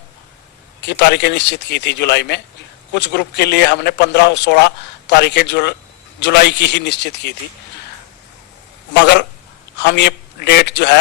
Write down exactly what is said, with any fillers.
की तारीखें निश्चित की थी जुलाई में। कुछ ग्रुप के लिए हमने पंद्रह और सोलह तारीखें जुल, जुलाई की ही निश्चित की थी, मगर हम ये डेट जो है